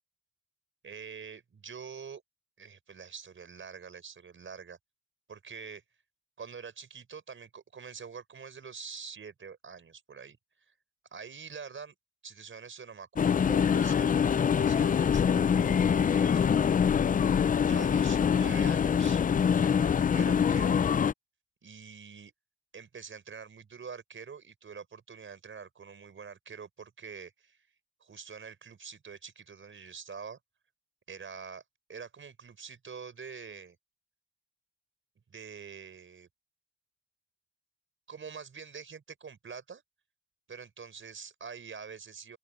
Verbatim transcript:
Eh, yo, eh, pues la historia es larga, la historia es larga, porque cuando era chiquito también co- comencé a jugar como desde los siete años por ahí. Ahí, la verdad, si te soy honesto, no me acuerdo bien, hace, hace mucho. Entonces, cuando tenía ya unos nueve años, era arquero y empecé a entrenar muy duro de arquero y tuve la oportunidad de entrenar con un muy buen arquero porque justo en el clubcito de chiquitos donde yo estaba, era, era como un clubcito de, de, como más bien de gente con plata, pero entonces ahí a veces iba